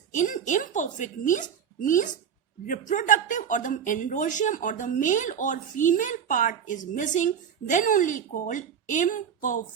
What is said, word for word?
In imperfect means means reproductive or the androecium or the male or female part is missing, then only called imperfect.